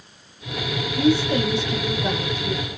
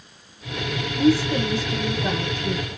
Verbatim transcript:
Please fill this to be Gayatri.